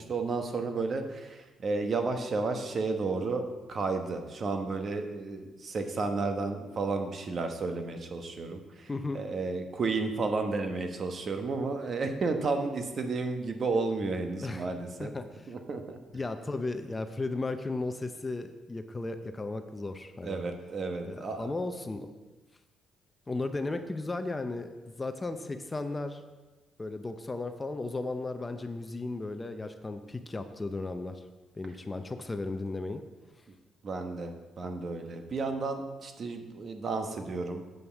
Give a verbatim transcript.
İşte ondan sonra böyle e, yavaş yavaş şeye doğru kaydı. Şu an böyle seksenlerden falan bir şeyler söylemeye çalışıyorum. e, Queen falan denemeye çalışıyorum ama e, tam istediğim gibi olmuyor henüz maalesef. Ya tabii yani Freddie Mercury'nin o sesi yakala yakalamak zor. Hani. Evet, evet. Ama olsun. Onları denemek de güzel yani. Zaten seksenler böyle doksanlar falan o zamanlar bence müziğin böyle gerçekten peak yaptığı dönemler benim için. Ben çok severim dinlemeyi. Ben de, ben de öyle. Bir yandan işte dans ediyorum.